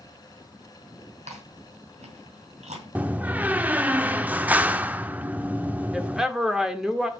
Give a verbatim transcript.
If ever I knew what